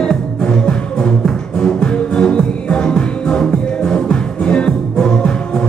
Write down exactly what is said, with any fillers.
(no speech)